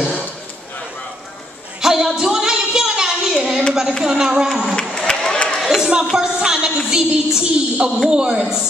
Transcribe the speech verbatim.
How y'all doing? How you feeling out here? Everybody feeling all right? This is my first time at the Z B T Awards.